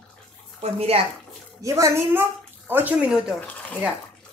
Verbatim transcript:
Pues mirad, llevo ahora mismo ocho minutos, mirad.